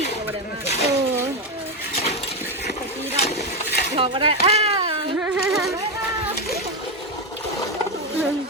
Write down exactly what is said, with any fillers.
บ่ได้มาโอ้ตะกี้ได้พอก็ได้อ้าว